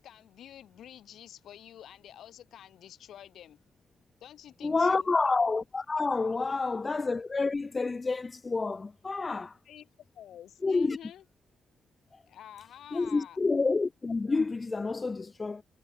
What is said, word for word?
can build bridges for you and they also can destroy them. Don't you think so? Wow, wow, wow. That's a very intelligent one. Ah, Yes. Mm-hmm. this is Aha. true. You can build bridges and also destroy.